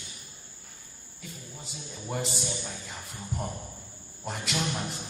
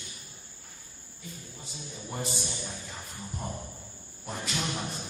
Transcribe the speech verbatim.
It wasn't a word said by their friend Paul or Germans.